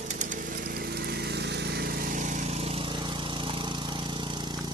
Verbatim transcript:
(no speech)